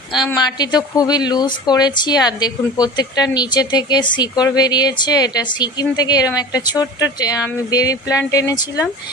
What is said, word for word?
মাটি তো খুবই লুজ করেছি। আর দেখুন প্রত্যেকটা নিচে থেকে শিকড় বেরিয়েছে। এটা সিকিম থেকে এরকম একটা ছোট্ট আমি বেবি প্ল্যান্ট এনেছিলাম।